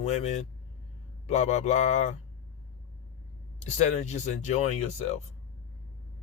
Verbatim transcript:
women, blah, blah, blah, instead of just enjoying yourself.